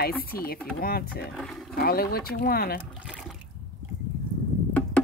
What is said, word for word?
iced tea if you want to. Call it what you want to.